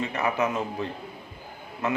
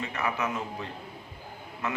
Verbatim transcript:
আটানব্বই মানে